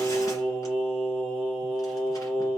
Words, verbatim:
(no speech)